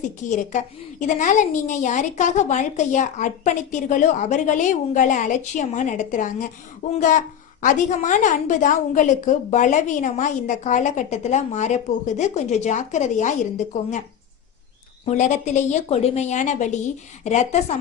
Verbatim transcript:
சிக்கி இருக்க. இதனால நீங்க யாருக்காக வாழ்க்கைய அர்ப்பணித்தீர்களோ அவர்களே உங்களை அலட்சியமா நடத்துறாங்க. உங்க அதிகமான அன்பு தான் உங்களுக்கு பலவீனமா இந்த காலகட்டத்துல மாறப்போகுது. கொஞ்சம் ஜாக்கிரதையா இருந்துக்கோங்க. உலகத்திலேயே கொடுமையான வழி இரத்த